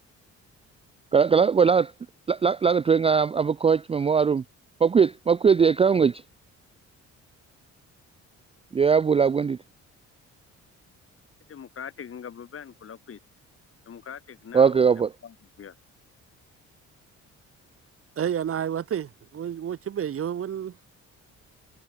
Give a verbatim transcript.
kala kala wala la la to nga abu coach me mo arum makwet makwet de ka ngoch ya bula gondit democratic nga baban kula kwet democratic na okay opo eh yana wate wo wo chibe yo won